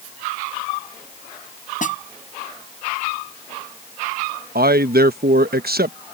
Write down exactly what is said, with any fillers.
I therefore accept